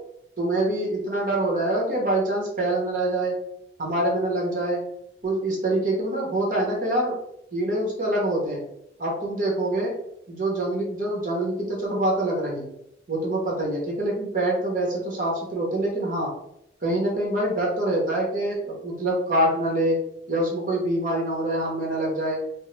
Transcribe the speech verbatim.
तुम्हें भी इतना डर हो जाएगा कि बाई चांस फैल न रह जाए, हमारे में न लग जाए। कुछ इस तरीके के मतलब होता है ना कि यार कीड़े उसके अलग होते हैं। अब तुम देखोगे, जो जंगली जो जंगल की तो चलो बात अलग रही, वो तुम्हें पता ही है, ठीक है, लेकिन पेड़ तो वैसे तो साफ सुथरे होते हैं, लेकिन हाँ कहीं ना कहीं भाई डर तो रहता है कि मतलब काट ना ले, या उसमें कोई बीमारी ना हो जाए, हमें ना लग जाए।